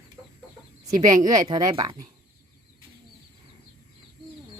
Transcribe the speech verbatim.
สิแบ่งเอื้อยเท่าได้บาทนี่